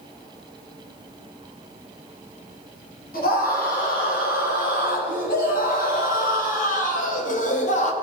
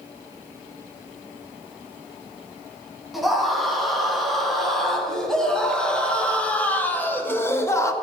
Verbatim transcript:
(no speech)